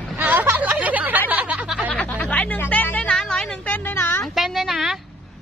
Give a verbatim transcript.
ร้อยหนึ่งเต้นด้วยนะร้อยหนึ่งเต้นด้วยนะเต้นด้วยนะ